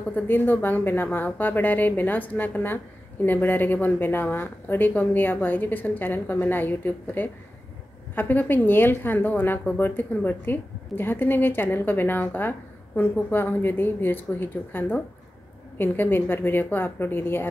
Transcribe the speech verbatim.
तो दिन दो बांग बेनामा ओका बेड़ा रे बेनाव सना कना इन बेड़ा रे बन बेनावा अड़ी कम गे अब एजुकेशन चैनल को मेना यूट्यूब करे आपे को पे नेल खान दो ओना को बढ़ती खुन बढ़ती जहाँ तीन गे चैनल को बेनाव का उनको को जुदी व्यूज को हिजू खान दो इनका मेन बार वीडियो को अपलोड इडिया